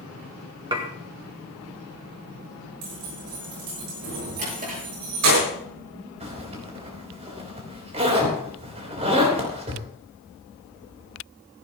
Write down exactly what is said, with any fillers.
(no speech)